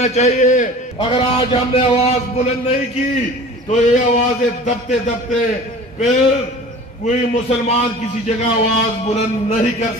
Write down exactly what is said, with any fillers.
चाहिए। अगर आज हमने आवाज बुलंद नहीं की तो ये आवाजें दबते दबते फिर कोई मुसलमान किसी जगह आवाज बुलंद नहीं कर